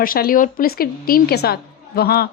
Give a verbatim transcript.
वैशाली और पुलिस की टीम के साथ वहाँ